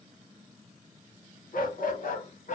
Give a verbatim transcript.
(no speech)